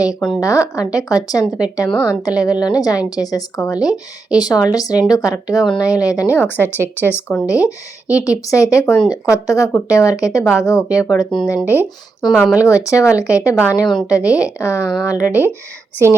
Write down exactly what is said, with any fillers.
చేయకుండా అంటే ఖర్చు ఎంత పెట్టామో అంత లెవెల్లోనే జాయింట్ చేసేసుకోవాలి. ఈ షోల్డర్స్ రెండు కరెక్ట్గా ఉన్నాయో లేదని ఒకసారి చెక్ చేసుకోండి. ఈ టిప్స్ అయితే కొంచెం కొత్తగా కుట్టే వరకు అయితే బాగా ఉపయోగపడుతుందండి. మామూలుగా వచ్చే వాళ్ళకైతే బాగానే ఉంటుంది. Already senior